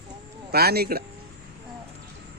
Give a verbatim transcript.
पाणी इकडं